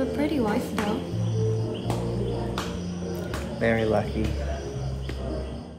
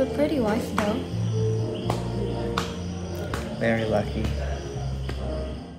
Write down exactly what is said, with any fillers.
A pretty wife though. Very lucky.